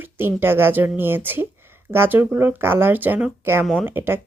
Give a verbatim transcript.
তিনটা গাজর নিয়েছি। গাজরগুলোর কালার যেন কেমন এটা